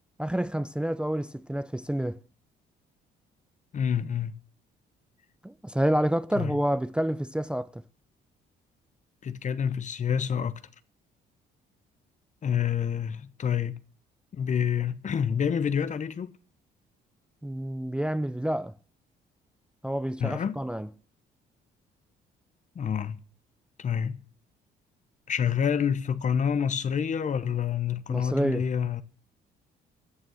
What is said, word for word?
اخر الخمسينات واول الستينات في السن ده. امم اسهل عليك اكتر، طيب، هو بيتكلم في السياسة اكتر. بيتكلم في السياسة أكتر. آه طيب، بي... بيعمل فيديوهات على اليوتيوب؟ مم، بيعمل لا، هو بيشتغل في لأ. قناة يعني. اه، طيب، شغال في قناة مصرية ولا من القنوات اللي مصرية. هي